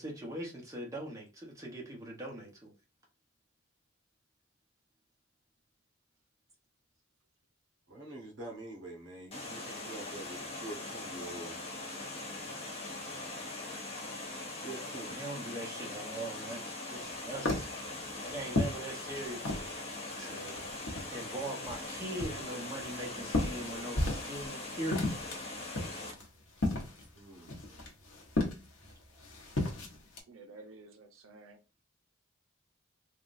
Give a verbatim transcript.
situation to donate to to get people to donate to it. My niggas dumb anyway, man. You You don't do that shit no more, man. That's, that ain't never that serious. Involve my kids in no money making scheme with no scheme, period.